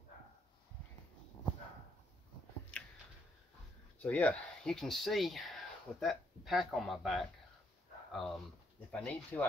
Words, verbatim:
So yeah, you can see with that pack on my back, um, if I need to, I